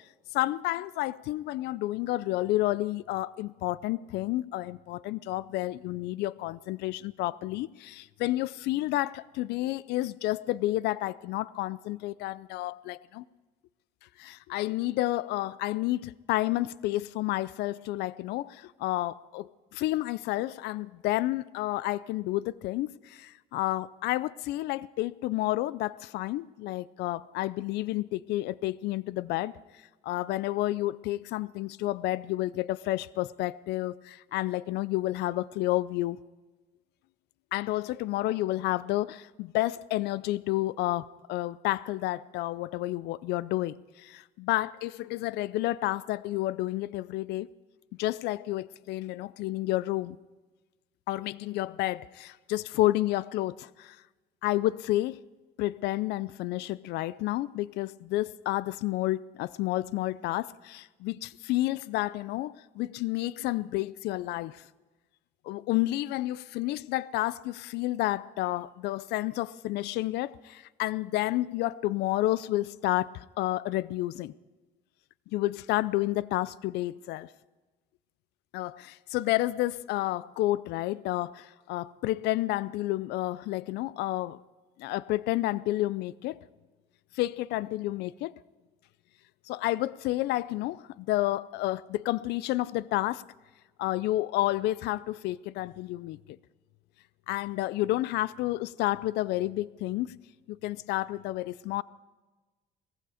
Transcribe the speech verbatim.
Sometimes I think when you're doing a really really uh, important thing, a important job where you need your concentration properly, when you feel that today is just the day that I cannot concentrate and uh, like you know I need a uh, I need time and space for myself to like you know uh, free myself, and then uh, I can do the things. uh, I would say like take tomorrow, that's fine. Like uh, I believe in taking uh, taking into the bed. Uh, whenever you take some things to a bed, you will get a fresh perspective, and like you know you will have a clear view. And also tomorrow you will have the best energy to uh, uh, tackle that uh, whatever you wa- you're doing. But if it is a regular task that you are doing it every day, just like you explained, you know cleaning your room or making your bed, just folding your clothes, I would say pretend and finish it right now, because these are the small a small small task which feels that you know which makes and breaks your life. Only when you finish that task you feel that uh, the sense of finishing it, and then your tomorrows will start uh, reducing. You will start doing the task today itself. uh, so there is this uh, quote, right? uh, uh, pretend until you uh, like you know uh, uh, pretend until you make it, fake it until you make it. So I would say like you know the uh, the completion of the task, uh, you always have to fake it until you make it. And uh, you don't have to start with a very big things, you can start with a very small.